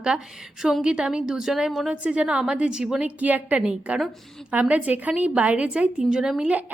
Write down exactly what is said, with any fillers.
সঙ্গীত আমি দুজনের মনে হচ্ছে যেন আমাদের জীবনে কি একটা নেই, কারণ আমরা যেখানেই বাইরে যাই তিনজনে মিলে